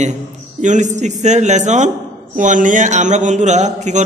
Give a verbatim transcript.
unit six এর lesson one নিয়ে আমরা বন্ধুরা কি